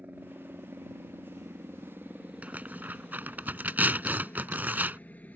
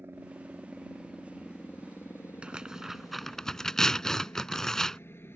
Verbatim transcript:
(no speech)